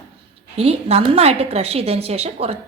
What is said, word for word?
ഇനി നന്നായിട്ട് ക്രഷ് ചെയ്തതിന് ശേഷം കുറച്ച്